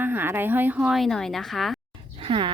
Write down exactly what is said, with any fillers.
หาอะไรห้อยๆหน่อยนะคะหา